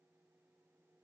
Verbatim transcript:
(no speech)